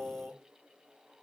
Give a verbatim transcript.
(no speech)